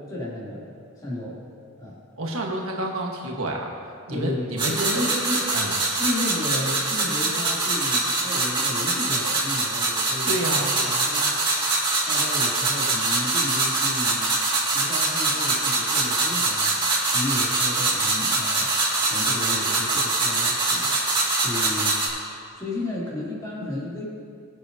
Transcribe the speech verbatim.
这两个人上周啊，哦，上周他刚刚踢过呀。你们你们是啊，那个是由他对二零二零年的对呀，大概有时候可能并不是一般会做自己做的非常，你有时候可能啊，我们这边有些做的非常好，所以所以现在可能一般可能跟